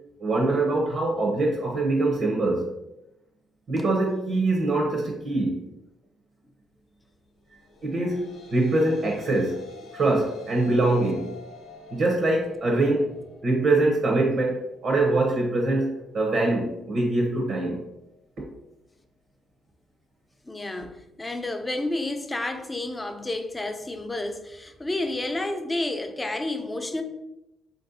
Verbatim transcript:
wonder about how objects often become symbols. Because a key is not just a key, it is represent access, trust, and belonging. Just like a ring represents commitment or a watch represents the value we give to time. Yeah, and uh, when we start seeing objects as symbols, we realize they carry emotional